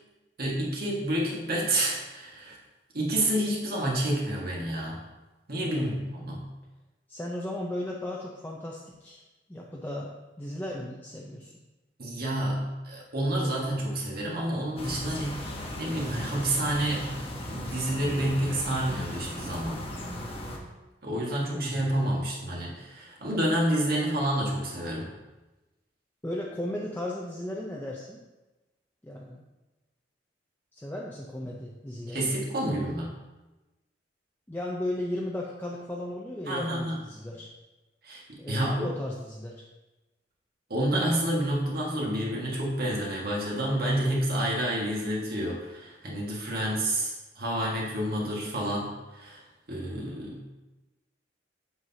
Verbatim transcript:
E, iki Breaking Bad. İkisi hiçbir zaman çekmiyor beni ya. Niye bilmiyorum onu. Sen o zaman böyle daha çok fantastik yapıda diziler mi seviyorsun? Ya e, onları zaten çok severim ama onun dışında hani ne bileyim hani hapishane dizileri beni pek sarmıyordu hiçbir zaman. O yüzden çok şey yapamamıştım hani. Ama dönem dizilerini falan da çok severim. Böyle komedi tarzı dizilere ne dersin? Yani sever misin komedi dizileri? Kesit komik mi? Yani böyle yirmi dakikalık falan oluyor ya Ha ha ha. yabancı diziler. Özellikle o Ya tarz diziler. onlar aslında bir noktadan sonra birbirine çok benzemeye başladı ama bence hepsi ayrı ayrı izletiyor. Hani The Friends, How I Met Your Mother falan. Ee,